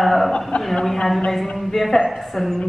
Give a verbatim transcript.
Uh, you know, we had amazing V F X and